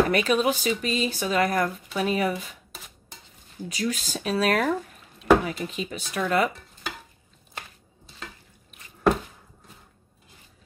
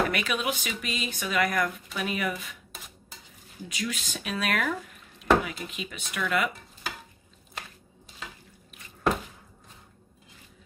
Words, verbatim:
I make a little soupy so that I have plenty of juice in there. I can keep it stirred up.